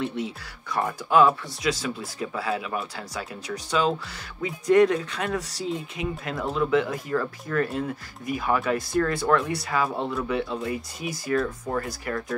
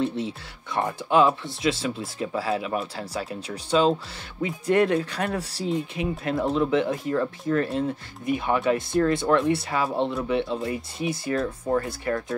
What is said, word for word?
completely caught up. Let's just simply skip ahead about ten seconds or so. We did kind of see Kingpin a little bit here appear in the Hawkeye series, or at least have a little bit of a tease here for his character